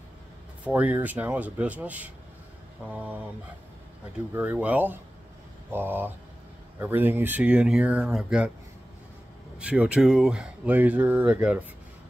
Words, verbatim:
four years now as a business. Um, I do very well. Uh, everything you see in here, I've got C O two laser, I got a